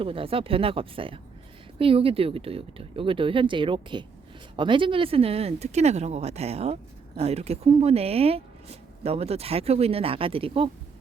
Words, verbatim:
그러고 나서 변화가 없어요. 그리고 여기도 여기도 여기도 여기도 현재 이렇게 어메이징 글래스는 특히나 그런 것 같아요. 어, 이렇게 콩분에 너무도 잘 크고 있는 아가들이고